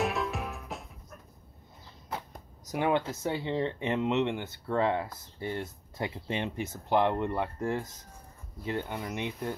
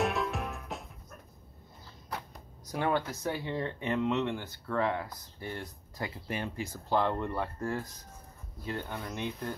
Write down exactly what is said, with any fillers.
So now what they say here in moving this grass is take a thin piece of plywood like this, get it underneath it,